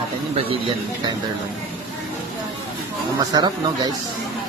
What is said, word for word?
Atin yung Brazilian tenderloin. Masarap, no, guys?